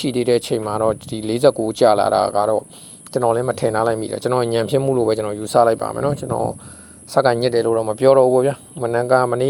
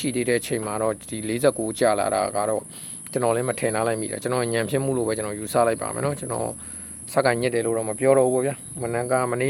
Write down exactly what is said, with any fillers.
ရှိသေးတဲ့အချိန်မှာတော့ဒီ၄၉ကျလာတာကတော့ကျွန်တော်လည်းမထင်ထားလိုက်မိတယ်ကျွန်တော်ညံဖြစ်မှုလို့ပဲကျွန်တော်ယူဆလိုက်ပါမယ်เนาะကျွန်တော်စက္ကန့်ညစ်တယ်လို့တော့မပြောတော့ဘူးဗျာမနက်ကမနေ့